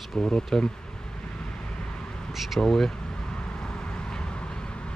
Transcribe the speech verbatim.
Z powrotem pszczoły.